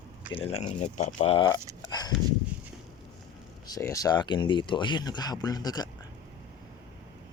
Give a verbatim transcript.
Hindi na lang yung nagpapa saya sa akin dito. Ayan, naghahabol ng daga.